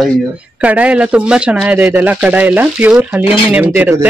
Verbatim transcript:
ಕಡ ಎಲ್ಲ ತುಂಬಾ ಚೆನ್ನಾಗಿದೆ. ಇದೆಲ್ಲ ಕಡ ಎಲ್ಲ ಪ್ಯೂರ್ ಅಲ್ಯೂಮಿನಿಯಂ ಇರುತ್ತೆ.